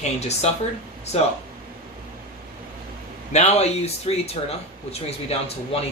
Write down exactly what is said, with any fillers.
Cain just suffered. So, now I use three Eterna, which brings me down to one